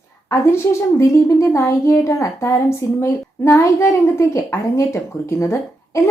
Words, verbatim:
അതിനുശേഷം ദിലീപിന്റെ നായികയായിട്ടാണ് താരം സിനിമയിൽ നായികാ രംഗത്തേക്ക് അരങ്ങേറ്റം കുറിക്കുന്നത്.